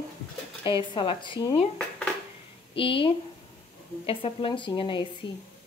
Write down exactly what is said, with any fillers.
essa latinha e essa plantinha, né? Esse